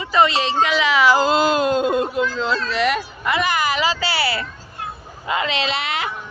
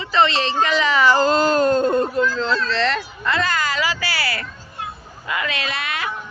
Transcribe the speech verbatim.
Tàu yến cả là u cùng luôn kìa. Đó là lo tè. Đó là